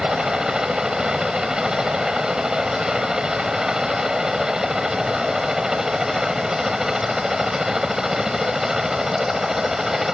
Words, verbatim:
(no speech)